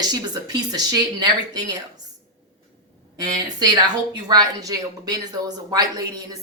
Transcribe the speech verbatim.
she was a piece of shit and everything else. And said, I hope you rot in jail. But being as though it was a white lady in this